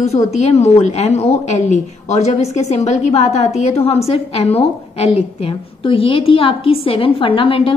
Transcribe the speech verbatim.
Use होती है मोल, M O L A, और जब इसके सिंबल की बात आती है तो हम सिर्फ एम ओ एल लिखते हैं। तो ये थी आपकी सेवन फंडामेंटल